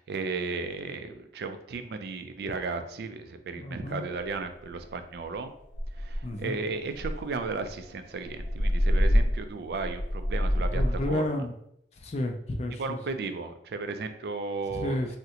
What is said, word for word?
E c'è un team di, di ragazzi per il mercato Mhm, italiano e quello spagnolo mhm. e, e ci occupiamo dell'assistenza clienti. Quindi se per esempio tu hai un problema sulla piattaforma Problema? Sì, sì, di sì, qualunque sì. tipo, cioè per esempio Sì,